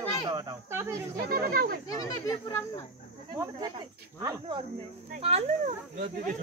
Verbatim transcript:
बताओ